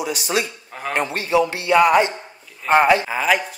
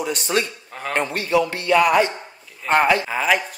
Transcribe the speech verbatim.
to sleep, uh-huh. and we gonna be alright. Alright, alright.